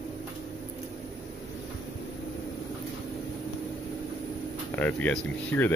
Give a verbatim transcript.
I don't know if you guys can hear that.